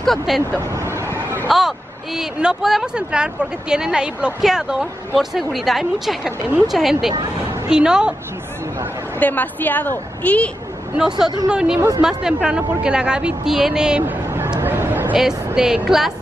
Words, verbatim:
Contento. Oh, y no podemos entrar porque tienen ahí bloqueado por seguridad. Hay mucha gente, mucha gente. Y no demasiado. Y nosotros no vinimos más temprano porque la Gaby tiene este clase.